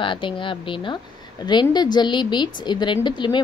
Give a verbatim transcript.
பார்த்தீங்க அப்படின்னா ரெண்டு ஜெல்லி பீட்ஸ், இது ரெண்டுத்துலையுமே